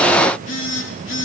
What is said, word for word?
(no speech)